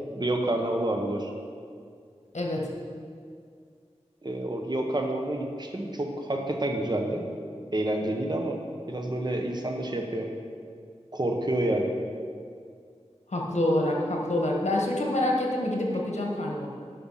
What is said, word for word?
Rio Karnavalı var biliyorsun. Evet. Ee, o Rio Karnavalı'na gitmiştim. Çok hakikaten güzeldi. Eğlenceliydi ama biraz böyle insan da şey yapıyor. Korkuyor yani. Haklı olarak, haklı olarak. Ben şimdi çok merak ettim. Bir gidip bakacağım karnıma.